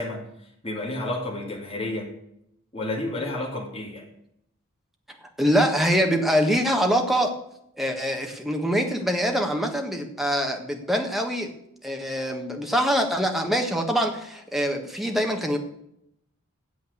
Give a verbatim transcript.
بيبقى ليها علاقة بالجماهيرية، ولا دي بيبقى ليها علاقة بإيه يعني؟ لا، هي بيبقى ليها علاقة. آه، آه، في نجومية البني آدم عامة بتبقى بتبان قوي. آه، بصراحة أنا أنا ماشي. هو طبعا آه، في دايما كان